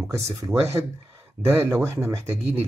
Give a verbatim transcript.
مكثف الواحد ده لو احنا محتاجين